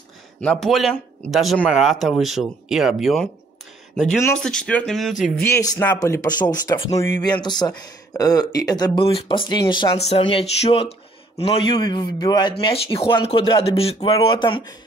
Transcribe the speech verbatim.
На поле даже Марата вышел и Рабьё. На девяносто четвёртой минуте весь Наполи пошел в штрафную Ювентуса. Э, и это был их последний шанс сравнять счет. Но Юве выбивает мяч, и Хуан Квадрадо бежит к воротам.